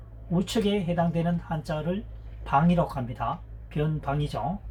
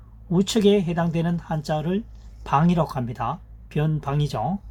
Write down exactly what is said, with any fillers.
우측에 해당되는 한자어를 방이라고 합니다. 변방이죠.